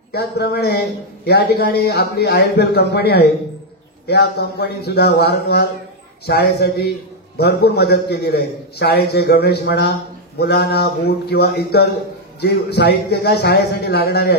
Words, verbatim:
त्याचप्रमाणे या ठिकाणी आपली I L P L company आहे, या कंपनी सुद्धा वारंवार शाळेसाठी भरपूर मदत केलेली आहे. शाळेचे गणवेश म्हणा, मुलांना बूट किंवा इतर जे साहित्य त्या शाळेसाठी लागणारे आहे